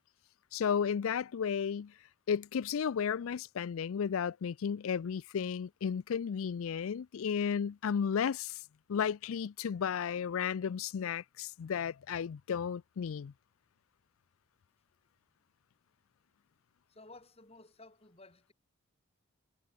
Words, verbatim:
So, in that way, it keeps me aware of my spending without making everything inconvenient, and I'm less likely to buy random snacks that I don't need. So, what's the most helpful budgeting?